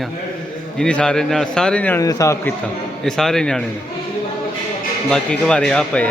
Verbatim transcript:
ਇਹਨੇ ਸਾਰੇ ਸਾਰੇ ਨਿਆਣੇ ਨੇ ਸਾਫ਼ ਕੀਤਾ, ਇਹ ਸਾਰੇ ਨਿਆਣੇ ਨੇ, ਬਾਕੀ ਘਵਾਰੇ ਆ ਪਏ।